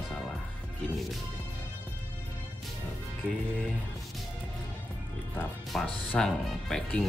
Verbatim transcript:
salah gini berarti. Oke, kita pasang packing